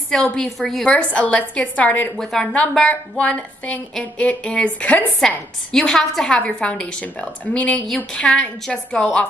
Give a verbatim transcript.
still be for you. First, uh, let's get started with our number one thing, and it is consent. You have to have your foundation built, meaning you can't just go off